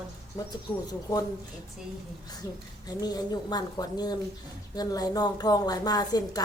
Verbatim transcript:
มัสกูสู่คนให้มีอายุมั่นขวัญยืนเงินไหลนองทองไหลมาเส้นก